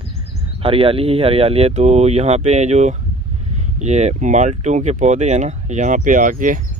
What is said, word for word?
हरियाली ही हरियाली है। तो यहाँ पे जो ये माल्टों के पौधे हैं ना, यहाँ पे आके